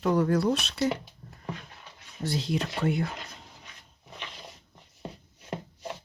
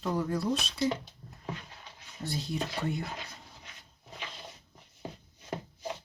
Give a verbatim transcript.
столові ложки з гіркою.